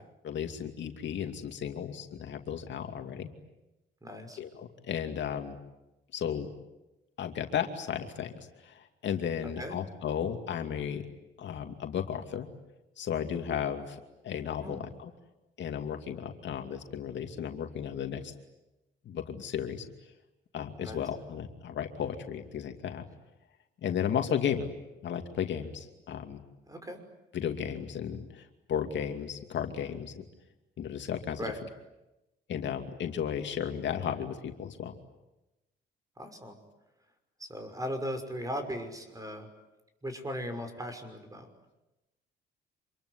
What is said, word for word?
released an E P and some singles, and I have those out already, Nice. you know, and, um, so I've got that side of things. And then Okay. also, I'm a, um, a book author, so I do have a novel Oh, out, and I'm working on um, that's been released, and I'm working on the next book of the series, uh, as nice. well, and then I write poetry and things like that. And then I'm also a gamer. I like to play games, um, Okay. video games and board games, card games, and, you know, just all kinds of Right. different games, and, um, enjoy sharing that hobby with people as well. Awesome. So out of those three hobbies, uh, which one are you most passionate about?